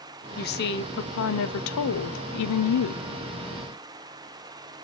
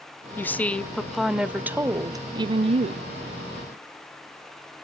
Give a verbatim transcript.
You see, Papa never told, even you."